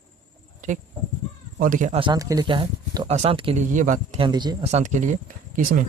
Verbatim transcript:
ठीक। और देखिए अशांत के लिए क्या है, तो अशांत के लिए ये बात ध्यान दीजिए, अशांत के लिए कि इसमें